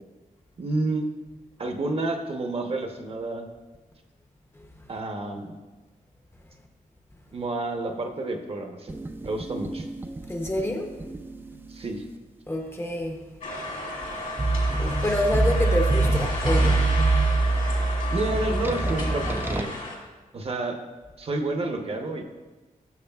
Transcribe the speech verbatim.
Mm, alguna como más relacionada a, como a la parte de programación. Me gusta mucho. ¿En serio? Sí. Ok. ¿Pero es algo que te frustra? No, no, no, no, no, porque, o sea, soy buena en lo que hago y